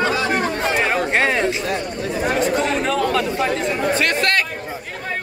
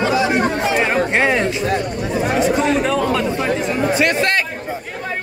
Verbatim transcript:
Hey, who cares? It's cool though, I'm about to fight this in ten seconds.